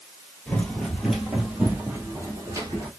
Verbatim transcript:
(no speech)